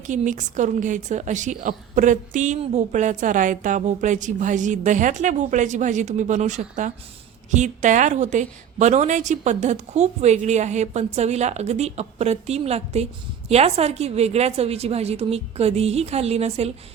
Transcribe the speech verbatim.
की मिक्स करून घ्यायचं. अशी अप्रतिम भोपळ्याचा रायता, भोपळ्याची भाजी, दह्यातल्या भोपळ्याची भाजी तुम्ही बनवू शकता. ही तयार होते. बनवण्याची पद्धत खूप वेगळी आहे पण चवीला अगदी अप्रतिम लागते. यासारखी वेगळ्या चवीची भाजी तुम्ही कधीही खाल्ली नसेल.